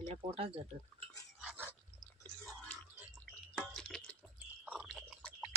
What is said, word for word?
आपल्या पोटात जातात.